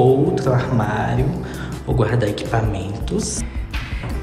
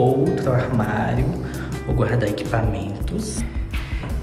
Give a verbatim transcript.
Outro armário, vou guardar equipamentos.